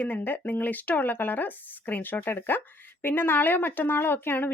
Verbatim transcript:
ുന്നുണ്ട് നിങ്ങൾ ഇഷ്ടമുള്ള colour screenshot എടുക്കുക. പിന്നെ നാളെയോ മറ്റന്നാളോ ഒക്കെയാണ്